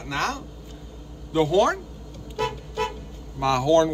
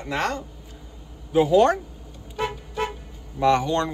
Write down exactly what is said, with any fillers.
Now, the horn, my horn